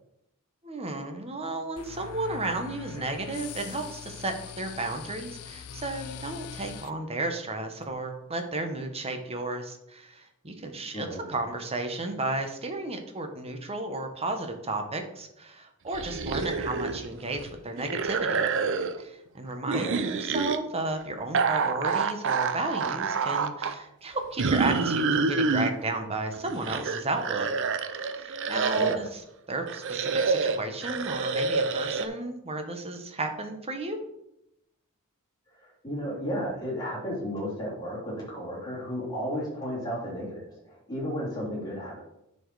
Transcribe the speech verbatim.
Hmm. Well, when someone around you is negative, it helps to set clear boundaries so you don't take on their stress or let their mood shape yours. You can shift the conversation by steering it toward neutral or positive topics, or just limit how much you engage with their negativity. And reminding yourself of your own priorities or values can help keep your attitude from getting dragged down by someone else's outlook. Now, is there a specific situation or maybe a person where this has happened for you? You know, yeah, it happens most at work with a coworker who always points out the negatives, even when something good happens.